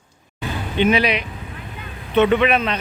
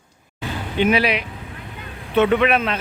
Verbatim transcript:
ഇന്നലെ തൊടുപുഴ നഗര